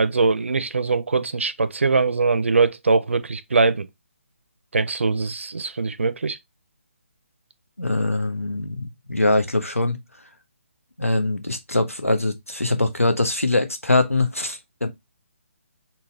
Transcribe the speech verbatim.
Also nicht nur so einen kurzen Spaziergang, sondern die Leute da auch wirklich bleiben. Denkst du, das ist für dich möglich? Ähm, ja, ich glaube schon. Ähm, ich glaube, also ich habe auch gehört, dass viele Experten der